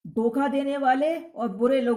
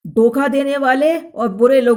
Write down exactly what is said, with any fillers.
धोखा देने वाले और बुरे लोग